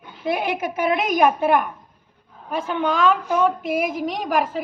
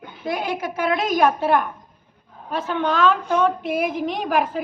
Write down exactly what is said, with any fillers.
ਤੇ ਇੱਕ ਕਰੜੀ ਯਾਤਰਾ, ਅਸਮਾਨ ਤੋਂ ਤੇਜ਼ ਮੀਂਹ ਬਰਸ